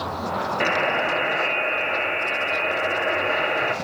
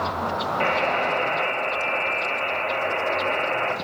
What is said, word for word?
(no speech)